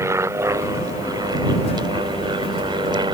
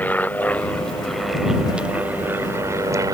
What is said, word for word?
(no speech)